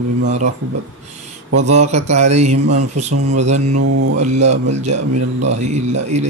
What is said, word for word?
بما رحبت وضاقت عليهم أنفسهم وظنوا أن لا ملجأ من الله إلا إليه